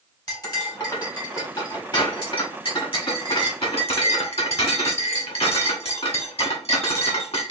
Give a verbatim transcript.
(no speech)